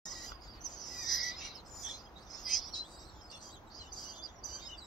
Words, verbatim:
(no speech)